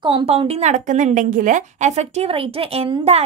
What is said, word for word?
compounding നടക്കുന്നുണ്ടെങ്കിൽ effective rate എന്താ